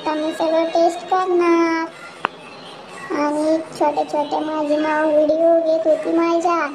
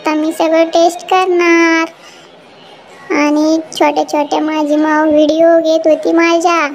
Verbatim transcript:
आता मी सगळं टेस्ट करणार आणि छोटे छोटे माझी माऊ व्हिडिओ घेत होती माझ्या।